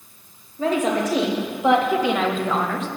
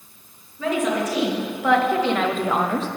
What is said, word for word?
Reddy's on the team, but Hippy and I will do the honors.